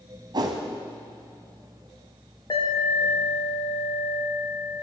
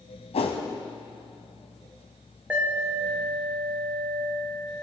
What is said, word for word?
(no speech)